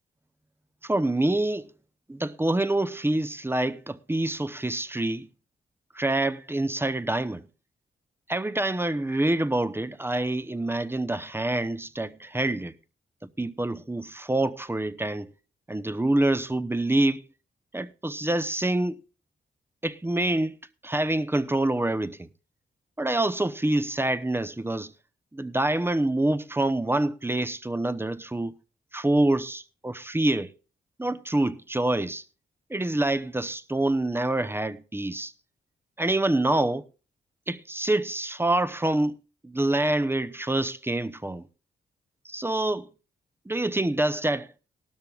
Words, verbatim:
For me, the Kohinoor feels like a piece of history trapped inside a diamond. Every time I read about it, I imagine the hands that held it, the people who fought for it, and, and the rulers who believed that possessing it meant having control over everything. But I also feel sadness because the diamond moved from one place to another through force or fear, not through choice. It is like the stone never had peace. And even now, it sits far from the land where it first came from. So, do you think does that